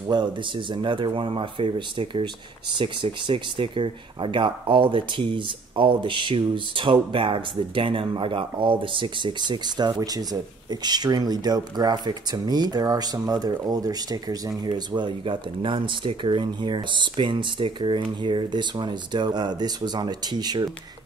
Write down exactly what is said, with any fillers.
Well, this is another one of my favorite stickers, six six six sticker. I got all the tees, all the shoes, tote bags, the denim. I got all the six six six stuff, which is a extremely dope graphic to me. There are some other older stickers in here as well. You got the Nun sticker in here, spin sticker in here. This one is dope. Uh, this was on a t-shirt.